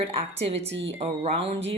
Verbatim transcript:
activity around you.